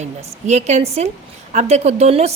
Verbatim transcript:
Minus, ये cancel. अब देखो दोनों